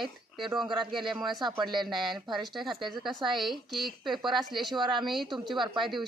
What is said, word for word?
ते डोंगरात गेल्यामुळे सापडलेले नाही आणि फॉरेस्ट खात्याचं कसं आहे की पेपर असल्याशिवाय आम्ही तुमची भरपाई देऊ